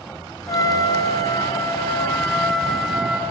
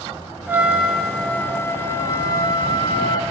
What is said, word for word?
(no speech)